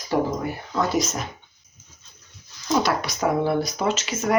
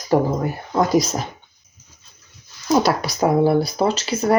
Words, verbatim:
столовий. От і все. Отак поставила листочки зверху.